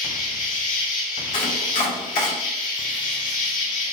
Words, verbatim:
(no speech)